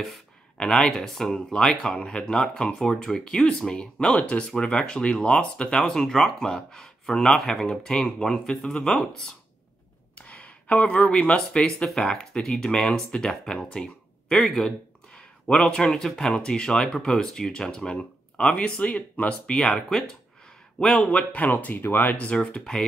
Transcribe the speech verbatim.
If Anytus and Lycon had not come forward to accuse me, Meletus would have actually lost a thousand drachma for not having obtained one-fifth of the votes. However, we must face the fact that he demands the death penalty. Very good. What alternative penalty shall I propose to you, gentlemen? Obviously, it must be adequate. Well, what penalty do I deserve to pay